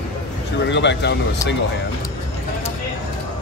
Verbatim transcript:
So we're gonna go back down to a single hand.